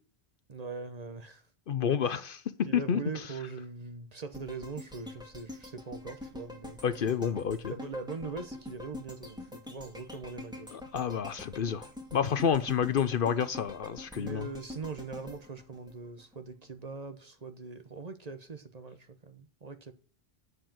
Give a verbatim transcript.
Ouais, ouais, ouais. Bon, bah. Il a brûlé pour une certaine raison, je, je, sais, je sais pas encore, tu vois. Mais... Ok, bon, bah, ok. La, la bonne nouvelle, c'est qu'il est réouvert bientôt, donc je vais pouvoir recommander McDo. Ah, bah, ça fait plaisir. Bah, franchement, un petit McDo, un petit burger, ça, ça fait bien. Euh, sinon, généralement, tu vois, je commande soit des kebabs, soit des. En vrai, K F C, c'est pas mal, tu vois, quand même. En vrai, K...